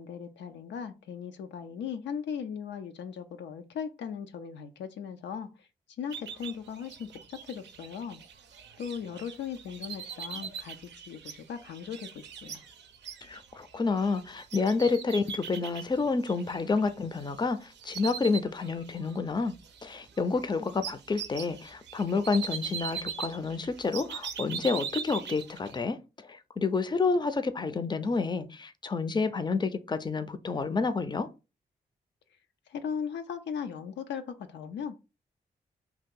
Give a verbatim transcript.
네르탈린과 데니소바인이 현대 인류와 유전적으로 얽혀 있다는 점이 밝혀지면서 진화 계통도가 훨씬 복잡해졌어요. 또 여러 종이 공존했던 가지치기 구조가 강조되고 있고요. 그렇구나. 네안데르탈인 교배나 새로운 종 발견 같은 변화가 진화 그림에도 반영이 되는구나. 연구 결과가 바뀔 때 박물관 전시나 교과서는 실제로 언제 어떻게 업데이트가 돼? 그리고 새로운 화석이 발견된 후에 전시에 반영되기까지는 보통 얼마나 걸려? 새로운 화석이나 연구 결과가 나오면